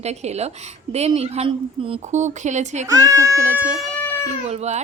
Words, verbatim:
এটা খেলো। দেন ইভান খুব খেলেছে, এখানে খুব খেলেছে, কি বলবো আর।